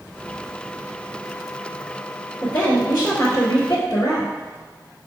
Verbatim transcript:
But then we shall have to refit the route.